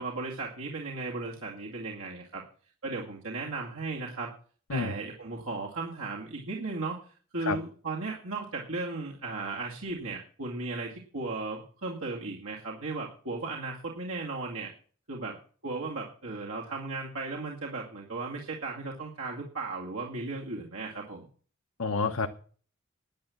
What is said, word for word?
ว่าบริษัทนี้เป็นยังไงบริษัทนี้เป็นยังไงอะครับก็เดี๋ยวผมจะแนะนำให้นะครับแต่อืมผมขอคำถามอีกนิดหนึ่งเนาะคือครับตอนเนี้ยนอกจากเรื่องอ่าอาชีพเนี่ยคุณมีอะไรที่กลัวเพิ่มเติมอีกไหมครับที่แบบกลัวว่าอนาคตไม่แน่นอนเนี่ยคือแบบกลัวว่าแบบเอ่อเราทำงานไปแล้วมันจะแบบเหมือนกับว่าไม่ใช่ตามที่เราต้องการหรือเปล่าหรือว่ามีเรื่องอื่นไหมอะครับผมอ๋อครับ